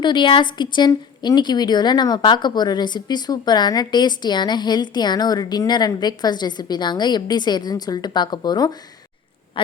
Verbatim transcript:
To Riyaz kitchen. இன்றைக்கி வீடியோவில் நம்ம பார்க்க போகிற ரெசிபி சூப்பரான டேஸ்டியான ஹெல்த்தியான ஒரு டின்னர் அண்ட் பிரேக்ஃபாஸ்ட் ரெசிபி தாங்க. எப்படி செய்கிறதுன்னு சொல்லிட்டு பார்க்க போகிறோம்.